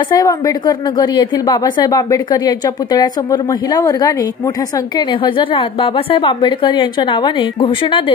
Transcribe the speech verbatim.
बाबासाहेब आंबेडकर नगर येथील बाबासाहेब आंबेडकर यांच्या पुतळ्यासमोर महिला वर्गाने मोठ्या संख्येने हजर राहत बाबासाहेब आंबेडकर यांच्या नावाने घोषणा देत